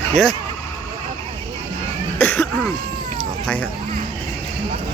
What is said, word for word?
เยอะ ขออภัยฮะ